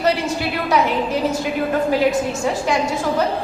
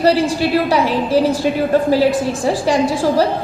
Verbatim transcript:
institute आहे Indian institute of millets research त्यांच्यासोबत